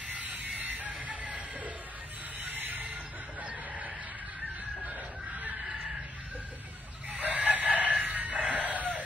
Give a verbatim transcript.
(no speech)